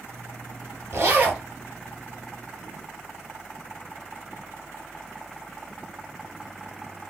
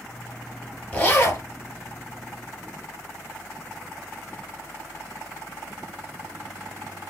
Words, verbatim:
(no speech)